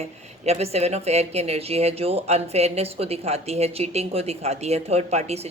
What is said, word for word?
या फिर seven of air की एनर्जी है जो अनफेयरनेस को दिखाती है, चीटिंग को दिखाती है, थर्ड पार्टी से